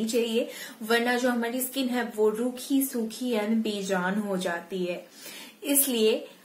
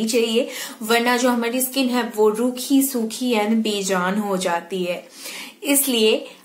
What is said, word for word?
चाहिए, वरना जो हमारी स्किन है वो रूखी सूखी एंड बेजान हो जाती है। इसलिए